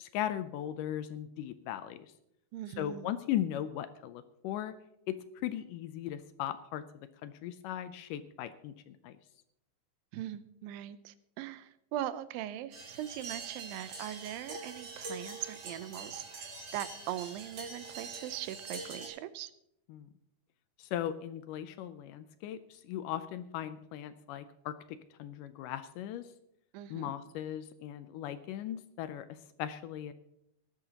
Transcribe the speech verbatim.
scattered boulders and deep valleys. So Hmm. once you know what to look for, it's pretty easy to spot parts of the countryside shaped by ancient ice. Right. Well, okay. Since you mentioned that, are there any plants or animals that only live in places shaped by glaciers? Hmm. So, in glacial landscapes, you often find plants like Arctic tundra grasses, Mm-hmm. mosses, and lichens that are especially